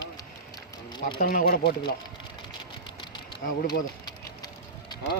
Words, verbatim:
பத்தனா கூட போட்டுக்கலாம். ஆ குடு போதும். ஆ